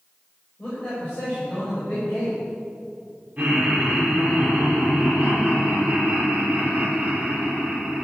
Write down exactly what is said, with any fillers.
Look at that procession going to the big gate.